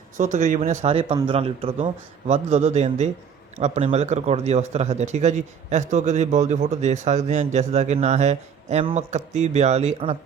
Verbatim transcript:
ਸੋ ਤਕਰੀਬਨ ਇਹ ਸਾਰੇ ਪੰਦਰਾਂ ਲੀਟਰ ਤੋਂ ਵੱਧ ਦੁੱਧ ਦੇਣ ਦੇ ਆਪਣੇ ਮਿਲਕ ਰਿਕਾਰਡ ਦੀ ਅਵਸਥਾ ਰੱਖਦੇ ਆ। ਠੀਕ ਹੈ ਜੀ। ਇਸ ਤੋਂ ਅੱਗੇ ਤੁਸੀਂ ਬੁੱਲ ਦੀ ਫੋਟੋ ਦੇਖ ਸਕਦੇ ਆ, ਜਿਸ ਦਾ ਕਿ ਨਾਂ ਹੈ ਐਮ ਇਕੱਤੀ ਬਿਆਲੀ ਉਣੱਤਰ